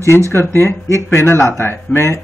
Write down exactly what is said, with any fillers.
Change करते हैं, एक पैनल आता है। मैं